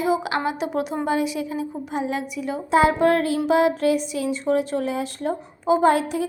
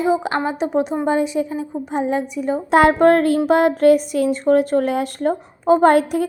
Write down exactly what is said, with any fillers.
হোক আমার তো প্রথমবার এসে এখানে খুব ভালো লাগছিল। তারপরে রিম্পা ড্রেস চেঞ্জ করে চলে আসলো। ও বাড়ির থেকে